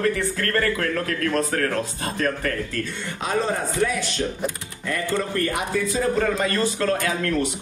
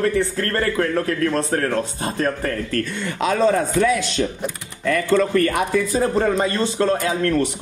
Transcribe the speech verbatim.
Dovete scrivere quello che vi mostrerò, state attenti. Allora, slash, eccolo qui, attenzione pure al maiuscolo e al minuscolo.